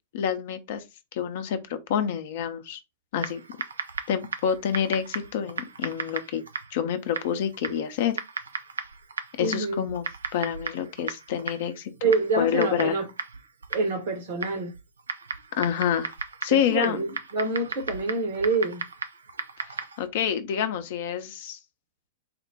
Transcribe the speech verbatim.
las metas que uno se propone, digamos. Así te- puedo tener éxito en, en lo que yo me propuse y quería hacer. Eso es Ujú. como para mí lo que es tener éxito, Eh, digamos, poder en lo, en lograr. lo, en lo personal. Ajá. Sí, Sí, digamos, va mucho también a nivel, ok, digamos, si es